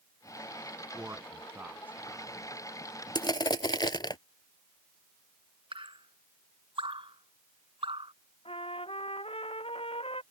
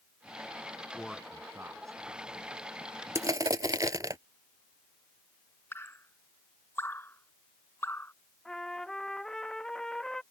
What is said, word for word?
working fast.